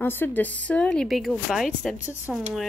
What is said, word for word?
Ensuite de ça, les bagel bites, d'habitude sont